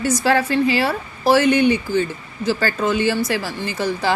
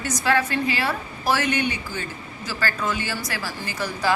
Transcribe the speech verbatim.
this paraffin hair oily liquid जो petroleum से निकलता